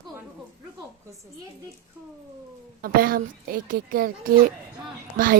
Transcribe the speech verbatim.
रुको रुको रुको, ये देखो। यहाँ पे हम एक एक करके भाई